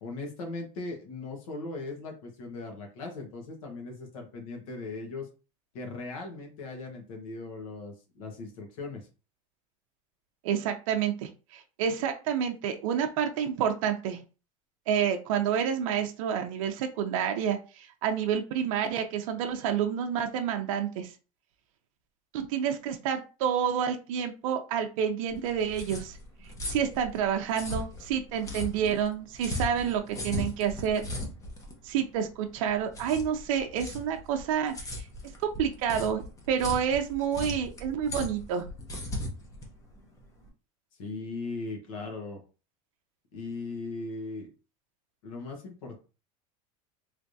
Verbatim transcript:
Honestamente, no solo es la cuestión de dar la clase, entonces también es estar pendiente de ellos que realmente hayan entendido los, las instrucciones. Exactamente, exactamente. Una parte importante, eh, cuando eres maestro a nivel secundaria, a nivel primaria, que son de los alumnos más demandantes, tú tienes que estar todo el tiempo al pendiente de ellos. Si están trabajando, si te entendieron, si saben lo que tienen que hacer, si te escucharon. Ay, no sé, es una cosa, es complicado, pero es muy, es muy bonito. Sí, claro. Y lo más importante,